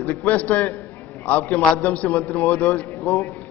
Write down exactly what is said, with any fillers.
request है आपके माध्यम से मंत्री महोदय को